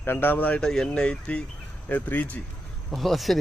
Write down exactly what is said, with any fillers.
രണ്ടാമതായിട്ട് N eighty three G. ഓ ശരി.